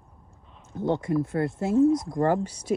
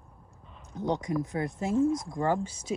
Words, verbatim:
looking for things, grubs to